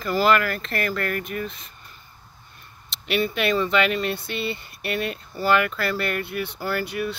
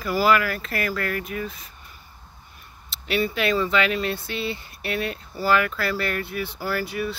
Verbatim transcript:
Water and cranberry juice. Anything with vitamin C in it, water, cranberry juice, orange juice.